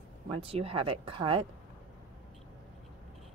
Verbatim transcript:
once you have it cut.